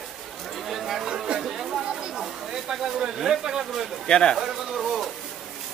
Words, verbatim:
क्या